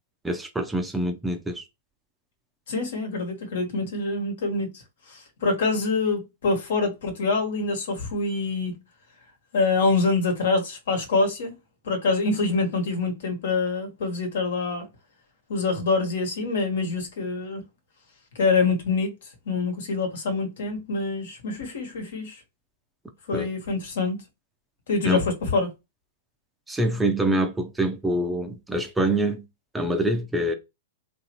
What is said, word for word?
Essas partes também são muito bonitas. Sim, sim, acredito, acredito muito seja muito bonito. Por acaso, para fora de Portugal, ainda só fui eh, há uns anos atrás para a Escócia. Por acaso, infelizmente não tive muito tempo para, para visitar lá os arredores e assim, mas, mas viu-se que, que era muito bonito. Não, não consegui lá passar muito tempo, mas, mas foi fixe, foi fixe. Ok. Foi, foi interessante. Tu, tu já Não. foste para fora? Sim, fui também há pouco tempo à Espanha, a Madrid, que é